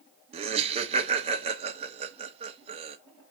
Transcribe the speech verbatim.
(no speech)